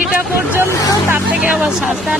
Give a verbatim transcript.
এটা পর্যন্ত, তার থেকে আবার সস্তা।